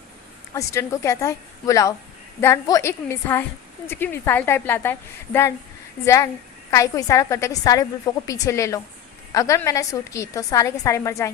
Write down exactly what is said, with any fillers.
Assistant को कहता है बुलाओ। देन वो एक मिसाइल जो कि मिसाइल टाइप लाता है। देन जैन काई को इशारा करता है कि सारे वुल्फों को पीछे ले लो, अगर मैंने शूट की तो सारे के सारे मर जाएंगे।